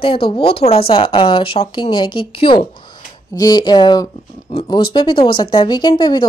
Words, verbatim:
हैं तो वो थोड़ा सा शॉकिंग है कि क्यों ये उस पर भी तो हो सकता है, वीकेंड पे भी तो